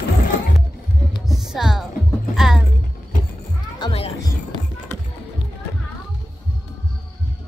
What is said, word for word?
So, um, oh my gosh.